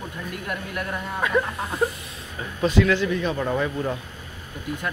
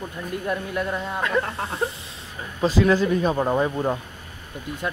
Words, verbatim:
ठंडी गर्मी लग रहा है यहाँ पे। पसीने से भीगा पड़ा भाई पूरा। तो टी शर्ट